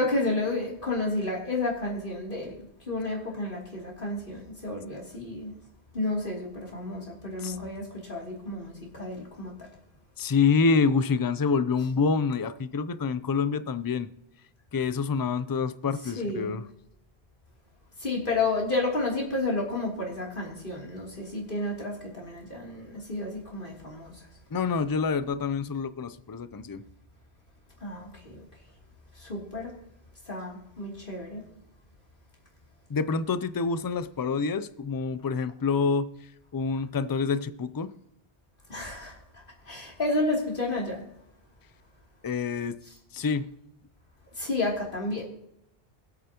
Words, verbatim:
que solo conocí la, esa canción de él, que hubo una época en la que esa canción se volvió así, no sé, súper famosa, pero nunca había escuchado así como música de él como tal. Sí, Wuxigan se volvió un boom, y aquí creo que también Colombia también, que eso sonaba en todas partes, Sí. creo. Sí, pero yo lo conocí pues solo como por esa canción, no sé si tiene otras que también hayan sido así como de famosas. No, no, yo la verdad también solo lo conocí por esa canción. Ah, ok, ok. Súper, está muy chévere. De pronto a ti te gustan las parodias, como por ejemplo un Cantores del Chipuco. ¿Eso lo escuchan allá? Eh, sí, Sí, acá también.